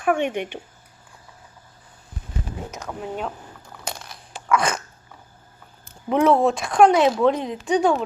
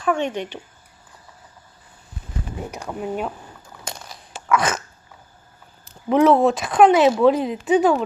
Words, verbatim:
파괴되죠. 네, 잠깐만요. 아, 물론 착한 애의 머리를 뜯어버려.